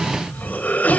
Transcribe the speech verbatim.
(no speech)